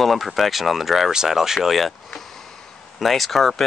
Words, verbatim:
A little imperfection on the driver's side, I'll show you. Nice carpet.